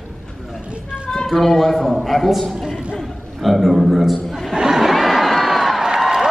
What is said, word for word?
Good old life on apples. I have no regrets.